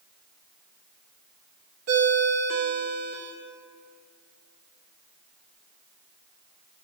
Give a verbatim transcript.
(no speech)